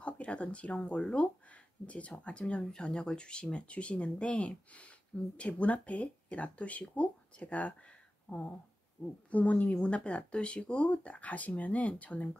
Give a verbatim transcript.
컵이라든지 이런 걸로 이제 저 아침, 점심, 저녁을 주시면 주시는데 음, 제 문 앞에 놔두시고 제가 어, 부모님이 문 앞에 놔두시고 가시면은 저는